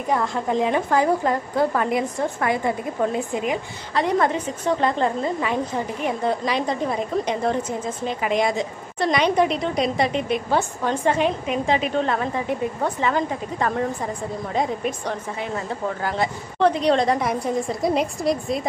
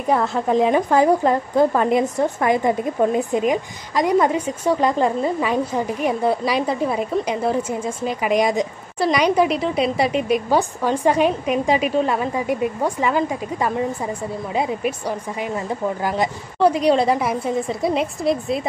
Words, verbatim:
ஆஹா கல்யாணம், ஃபைவ் ஓ clock Pandian stores, five தேர்ட்டிக்கு Ponni serial. அதே மாதிரி சிக்ஸ் ஓ கிளாக்லேருந்து நைன் தேர்ட்டிக்கு எந்த நைன் தேர்ட்டி வரைக்கும் எந்த ஒரு சேஞ்சஸுமே கிடையாது. So nine thirty to ten thirty big pass, once again ten thirty to eleven thirty big pass, eleven தேர்ட்டிக்கு தமிழும் சரஸ்வதியோட ரிப்பீட்ஸ் ஒன்ஸ் அகைன் வந்து போடுறாங்க. இப்போதைக்கு இவ்வளோ தான் டைம் சேஞ்சஸ் இருக்குது. நெக்ஸ்ட் வீக் ஜீ